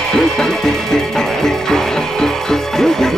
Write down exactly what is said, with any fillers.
(no speech)